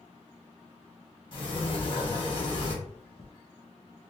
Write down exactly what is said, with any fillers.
(no speech)